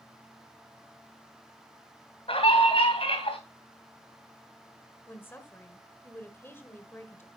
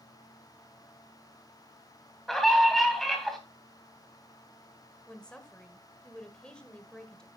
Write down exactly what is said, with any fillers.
When suffering, he would occasionally break into